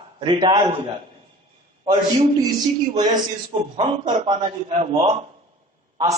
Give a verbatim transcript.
retire हो जाते हैं और ड्यूटी इसी की वजह से इसको भंग कर पाना जो है वह